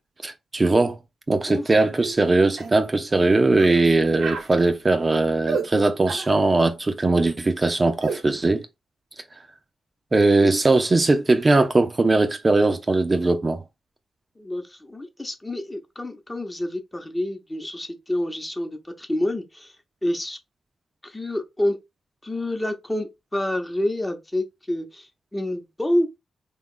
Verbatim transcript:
Tu vois? Donc c'était un peu sérieux, c'était un peu sérieux et euh, il fallait faire euh, très attention à toutes les modifications qu'on faisait. Et ça aussi, c'était bien comme première expérience dans le développement. Donc, oui, est-ce que- mais euh, comme, comme vous avez parlé d'une société en gestion de patrimoine, est-ce que on peut la comparer avec euh, une banque?